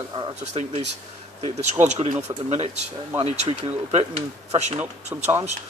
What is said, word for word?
I, I just think these, the, the squad's good enough at the minute. Uh, might need tweaking a little bit and freshening up sometimes.